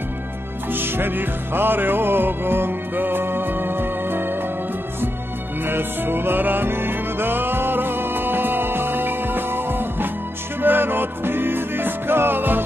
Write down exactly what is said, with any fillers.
Şenihare ogondas ne sulara mindara çvenot vidis kala